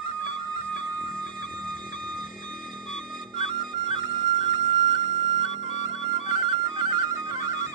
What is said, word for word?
(no speech)